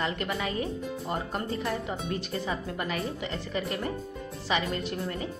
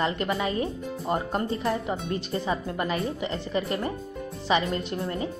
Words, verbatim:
डाल के बनाइए और कम दिखा है तो आप बीज के साथ में बनाइए। तो ऐसे करके मैं सारी मिर्ची में मैंने